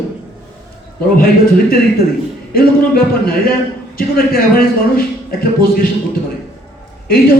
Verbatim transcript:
বড় ভাই হচ্ছে ইত্যাদি ইত্যাদি, এগুলো কোনো ব্যাপার না। এরা যে কোনো একটা অ্যাভারেজ মানুষ একটা পোস্ট গ্রাজুয়েশন করতে পারে। এইটা